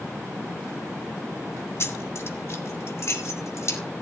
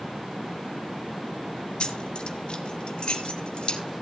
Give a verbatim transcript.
(no speech)